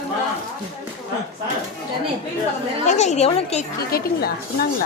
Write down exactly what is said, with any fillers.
ஏங்க இது எவ்வளோ கேக் கேட்டிங்களா சொன்னாங்களா?